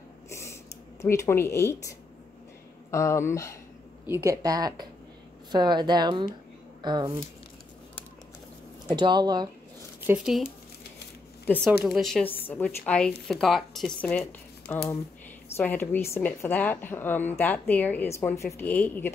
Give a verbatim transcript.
three twenty-eight. Um, you get back for them um, a dollar fifty. The So Delicious, which I forgot to submit, um, so I had to resubmit for that. Um, that there is one fifty-eight. You get